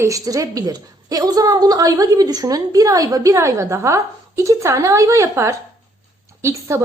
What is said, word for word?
değiştirebilir. E o zaman bunu ayva gibi düşünün. Bir ayva bir ayva daha iki tane ayva yapar. X tabanı